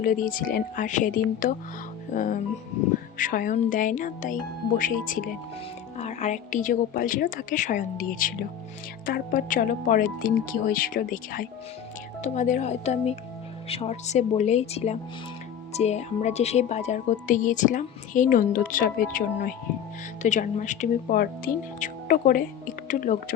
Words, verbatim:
তুলে দিয়েছিলেন। আর সেদিন তো শয়ন দেয় না, তাই বসেই ছিলেন। আর আরেকটি যে গোপাল ছিল তাকে শয়ন দিয়েছিল। তারপর চলো পরের দিন কি হয়েছিল দেখাই। তোমাদের হয়তো আমি শর্টসে বলেইছিলাম যে আমরা যে সেই বাজার করতে গিয়েছিলাম এই নন্দোৎসবের জন্যই। তো জন্মাষ্টমীর পর দিন ছোট্ট করে একটু লোকজন